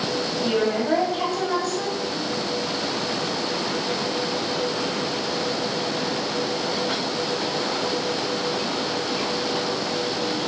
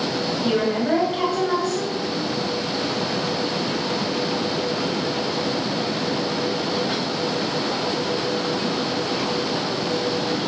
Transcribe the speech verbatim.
Do you remember Captain Madison?